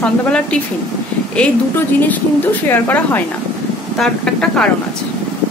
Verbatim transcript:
সন্ধ্যাবেলার টিফিন, এই দুটো জিনিস কিন্তু শেয়ার করা হয় না। তার একটা কারণ আছে।